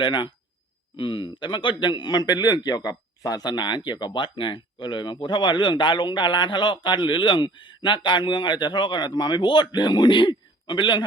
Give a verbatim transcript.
เลยนะอืมแต่มันก็ยังมันเป็นเรื่องเกี่ยวกับศาสนาเกี่ยวกับวัดไงก็เลยมาพูดถ้าว่าเรื่องดารงดาราทะเลาะกันหรือเรื่องนักการเมืองอะไรจะทะเลาะกันอาตมาไม่พูดเรื่องพวกนี้มันเป็นเรื่อง